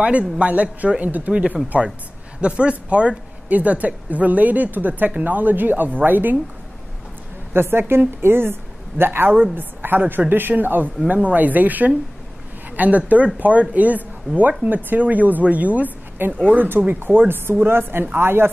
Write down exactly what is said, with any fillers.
divided my lecture into three different parts. The first part is the tech related to the technology of writing. The second is the Arabs had a tradition of memorization. And the third part is what materials were used in order to record surahs and ayahs